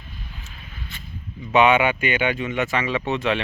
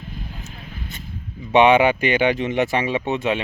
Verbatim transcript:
बारा तेरा जूनला चांगला पाऊस झाला.